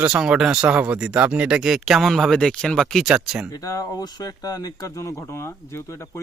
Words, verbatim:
সংগঠনের সভাপতি, তো আপনি এটাকে কেমন ভাবে দেখছেন বা কি চাচ্ছেন? এটা অবশ্যই একটা নেককারজনক ঘটনা, যেহেতু এটা